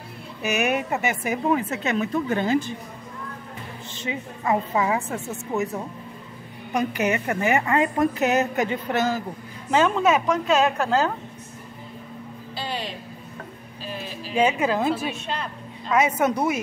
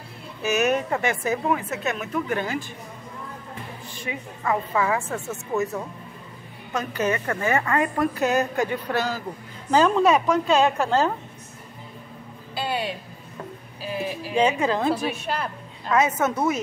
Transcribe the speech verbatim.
Eita, deve ser bom. Isso aqui é muito grande. Alface, essas coisas, ó. Panqueca, né? Ah, é panqueca de frango. Né, mulher? Panqueca, né? É. É, é, e é grande. Sanduíche. Ah, é sanduíche.